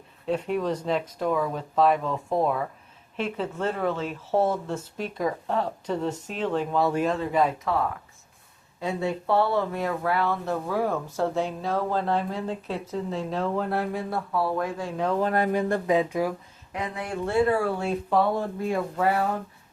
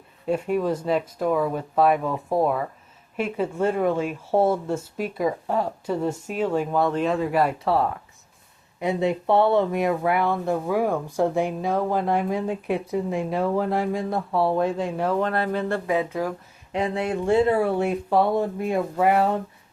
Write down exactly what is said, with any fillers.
if he was next door with five oh four, he could literally hold the speaker up to the ceiling while the other guy talks. And they follow me around the room, so they know when I'm in the kitchen, they know when I'm in the hallway, they know when I'm in the bedroom, and they literally followed me around